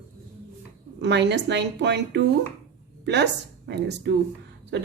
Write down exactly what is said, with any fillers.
minus nine point two plus minus two.